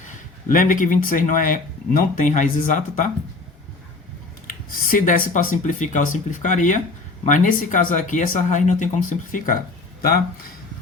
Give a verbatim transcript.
Lembre que vinte e seis não, é, não tem raiz exata, tá? Se desse para simplificar, eu simplificaria. Mas nesse caso aqui, essa raiz não tem como simplificar, tá?